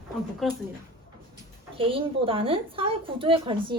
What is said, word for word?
아, 부끄럽습니다. 개인보다는 사회 구조에 관심이